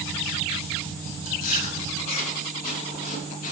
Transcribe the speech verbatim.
(no speech)